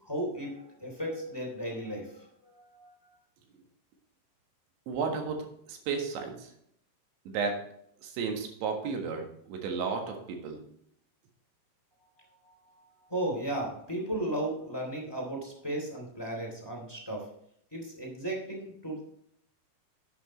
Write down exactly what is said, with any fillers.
how it affects their daily life. What about space science? That seems popular with a lot of people. Oh, yeah, people love learning about space and planets and stuff. It's exciting to